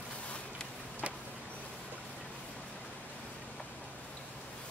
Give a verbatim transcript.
(no speech)